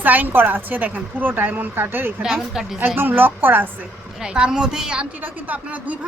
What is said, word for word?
Sign করা আছে, দেখেন পুরো ডায়মন্ড কাটের, এখানে একদম লক করা আছে। তার মধ্যে এই আংটিটা কিন্তু আপনারা দুই